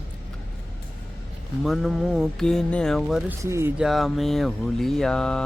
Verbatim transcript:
મન મૂકીને વરસી જા મેં હુલિયા.